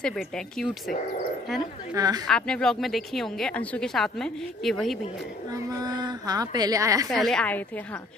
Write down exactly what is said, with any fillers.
से बेटे हैं, क्यूट से, है ना? हाँ। आपने व्लॉग में देखे होंगे अंशु के साथ में, ये वही भैया है। हाँ पहले आया पहले आए थे। हाँ